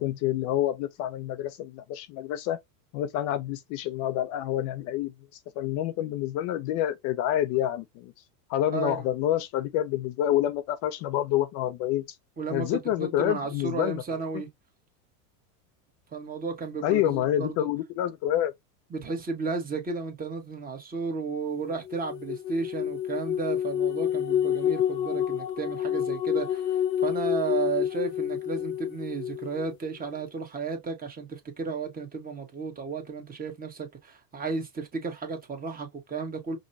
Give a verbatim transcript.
كنت اللي هو بنطلع من المدرسة، ما بنحضرش المدرسة ونطلع نلعب بلاي ستيشن، نقعد على القهوة، نعمل أي نستفاد منهم. كان بالنسبة لنا الدنيا كانت عادي يعني، حضرنا ما اه حضرناش، فدي كانت بالنسبة لي. ولما اتقفشنا برضه واحنا هربانين، كانت ولما كنت ذكرى تنط من ذكريات على السور بالنسبة ايام لنا. ثانوي، فالموضوع كان بيبقى أيوه، ما لذيذ هي دي كانت برضه. ودي كلها ذكريات. بتحس بلذة كده وانت ناطط من على السور و- ورايح تلعب بلاي ستيشن والكلام ده، فالموضوع كان بيبقى جميل. خد بالك انك تعمل حاجة زي كده. فانا شايف انك لازم تبني ذكريات تعيش عليها طول حياتك عشان تفتكرها وقت ما تبقى مضغوط او وقت ما انت شايف نفسك عايز تفتكر حاجة تفرحك والكلام ده كله.